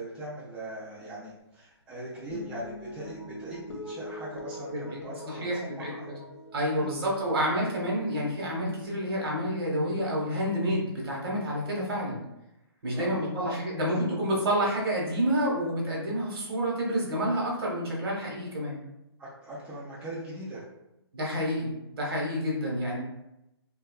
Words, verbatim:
بتعمل يعني recreate يعني بتعي بتعيد إنشاء حاجة مثلًا ب كانت ب باظت أو صحيح مثلًا ب ب وقعت. أيوه بالضبط، وأعمال كمان يعني في أعمال كتير اللي هي الأعمال اليدوية أو الhandmade بتعتمد على كده فعلًا، مش دايمًا آه، بتصلّح حاجة ده ممكن تكون بتصلّح حاجة قديمة وبتقدّمها في صورة تبرز جمالها أكتر من شكلها الحقيقي كمان. أكت أكتر مما كانت جديدة. ده حقيقي، ده حقيقي جدًا يعني.